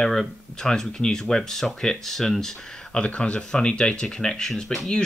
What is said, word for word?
There are times we can use web sockets and other kinds of funny data connections, but usually